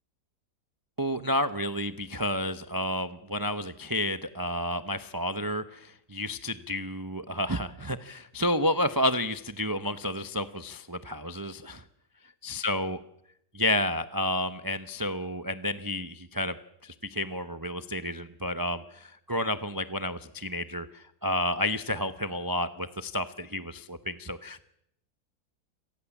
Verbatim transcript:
Oh, not really because, um, when I was a kid, uh, my father used to do, uh so what my father used to do amongst other stuff was flip houses. So yeah, um, and so and then he he kind of just became more of a real estate agent, but, um, growing up and, like, when I was a teenager, uh, I used to help him a lot with the stuff that he was flipping, so